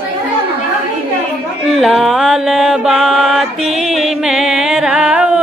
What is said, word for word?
लाल बाती में